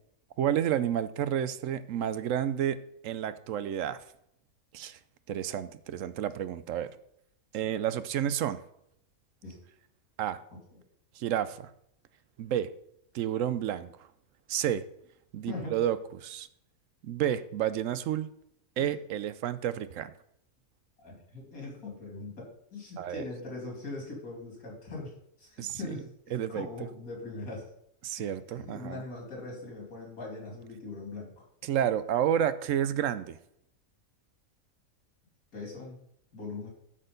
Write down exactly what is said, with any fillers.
¿Cuál es el animal terrestre más grande en la actualidad? Interesante, interesante la pregunta. A ver, eh, las opciones son A, jirafa, B, tiburón blanco, C, diplodocus, B, ballena azul, E, elefante africano. Esta pregunta A tiene ver, tres opciones que podemos descartar. sí, en efecto, Como de primeras. cierto, Un ajá. animal terrestre y me ponen ballena azul y tiburón blanco. Claro, ahora, ¿qué es grande? Peso, volumen.